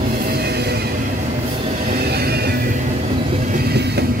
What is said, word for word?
(no speech)